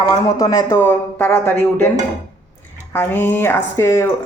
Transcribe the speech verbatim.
আমার মতন এত তাড়াতাড়ি উঠেন। আমি আজকে